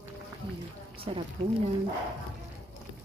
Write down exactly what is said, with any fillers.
Sarap po yan.